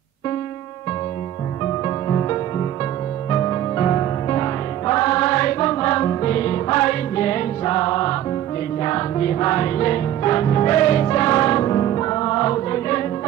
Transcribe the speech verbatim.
在茫茫的海面上，坚强的海燕向你飞翔。